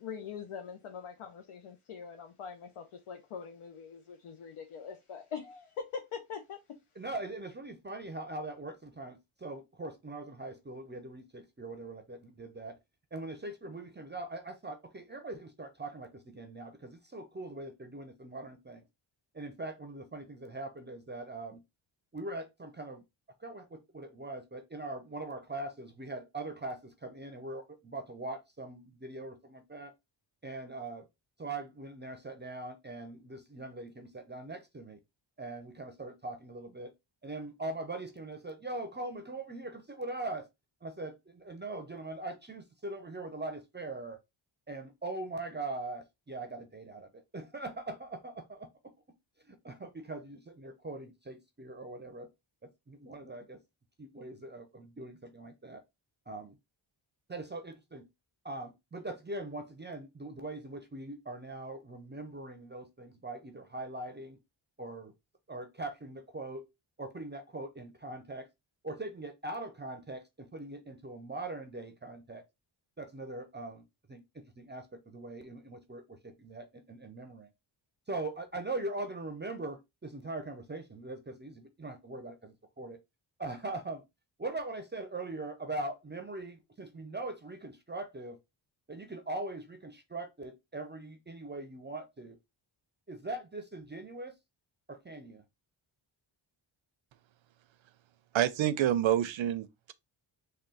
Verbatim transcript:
reuse them in some of my conversations too, and I'm finding myself just like quoting movies, which is ridiculous, but no, and it's really funny how, how that works sometimes. So of course, when I was in high school, we had to read Shakespeare or whatever like that, and we did that. And when the Shakespeare movie comes out, I, I thought, okay, everybody's going to start talking like this again now, because it's so cool the way that they're doing this in modern things. And in fact, one of the funny things that happened is that um, we were at some kind of, I forgot what, what, what it was, but in our one of our classes, we had other classes come in, and we we're about to watch some video or something like that. And uh, so I went in there, sat down, and this young lady came and sat down next to me. And we kind of started talking a little bit. And then all my buddies came in and said, yo, Coleman, come over here, come sit with us. And I said, no, gentlemen, I choose to sit over here where the light is fairer. And oh my gosh, yeah, I got a date out of it. Because you're sitting there quoting Shakespeare or whatever. That's one of the, I guess, cute ways of, of doing something like that. Um, that is so interesting. Um, but that's, again, once again, the, the ways in which we are now remembering those things by either highlighting or or capturing the quote or putting that quote in context or taking it out of context and putting it into a modern day context. That's another, um, I think, interesting aspect of the way in, in which we're, we're shaping that and, and, and memorying. So I, I know you're all going to remember this entire conversation. That's because it's easy, but you don't have to worry about it because it's recorded. Um, what about what I said earlier about memory? Since we know it's reconstructive, that you can always reconstruct it every any way you want to. Is that disingenuous, or can you? I think emotion